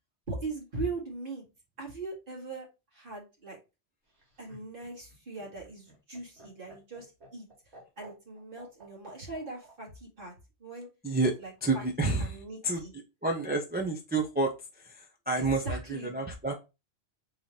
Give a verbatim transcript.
But it's grilled meat. Have you ever had like a nice suya that is juicy that you just eat and it melts in your mouth? Especially that fatty part when Yeah, it's like to be fatty and to meaty. be honest, when it's still hot, I must agree that Exactly. that, that